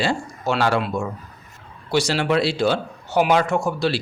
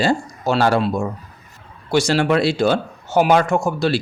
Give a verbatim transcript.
অনাড়ম্বৰ। Question number এইটত সমাৰ্থক শব্দ